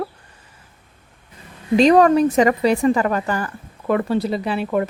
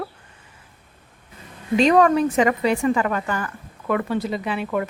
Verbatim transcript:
deworming syrup వేసిన తర్వాత కోడిపుంజులకు కానీ కోడి